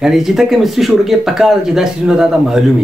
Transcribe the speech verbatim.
يعني چې ته کوم څه شروع کې پکار چې دا سيزونه دا معلومي